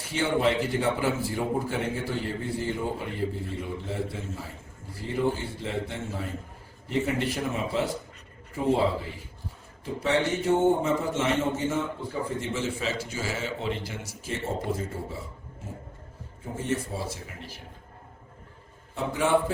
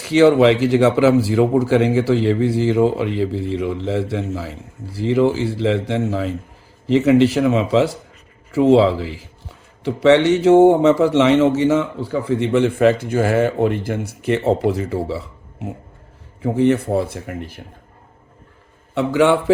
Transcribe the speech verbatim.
की और वाई की जगह पर हम ज़ीरो पुट करेंगे तो ये भी ज़ीरो और ये भी zero, less than nine, zero is less than nine, ये कंडीशन हमारे पास ट्रू आ गई। तो पहली जो हमारे पास लाइन होगी ना उसका फिजिबल इफेक्ट जो है ओरिजिन के ऑपोजिट होगा, क्योंकि ये फॉल्स है कंडीशन। अब ग्राफ पे